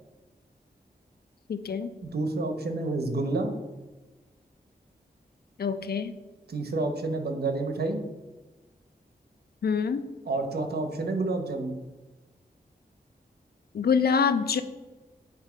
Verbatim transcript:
ठीक है। दूसरा ऑप्शन है रसगुल्ला। ओके। तीसरा ऑप्शन है बंगाली मिठाई। हम्म। और चौथा ऑप्शन है गुलाब जामुन। गुलाब जामुन